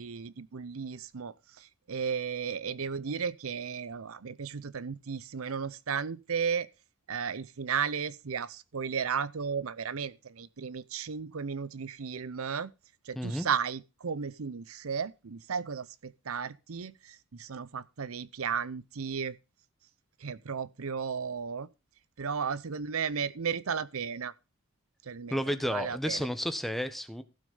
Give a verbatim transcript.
di, di bullismo e, e devo dire che oh, mi è piaciuto tantissimo e nonostante eh, il finale sia spoilerato, ma veramente nei primi cinque minuti di film, cioè tu Mhm. sai come finisce, quindi sai cosa aspettarti, mi sono fatta dei pianti che proprio, però secondo me me- merita la pena, cioè il Lo messaggio vale vedrò. la Adesso pena. non so se è su